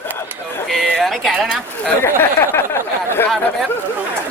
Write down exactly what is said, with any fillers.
โอเคไม่แก่แล้วนะ